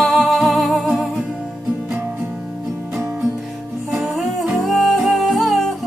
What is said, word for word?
(no speech)